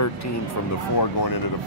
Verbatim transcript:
thirteen from the four going into the